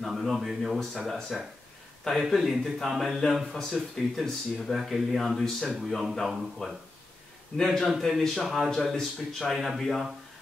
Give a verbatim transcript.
nagħmilhom ilni u issa daqshekk. Tajjeb illi inti tagħmel l-enfasi ftit il-sieħbek illi għandu jsegwihom dawn ukoll. Nerġa' ntenni xi ħaġa li spiċċajna biha